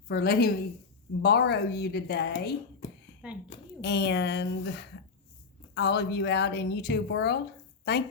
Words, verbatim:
for letting me borrow you today. Thank you. And all of you out in YouTube world, thank you.